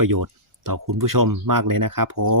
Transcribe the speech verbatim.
ประโยชน์ต่อคุณผู้ชมมากเลยนะครับผม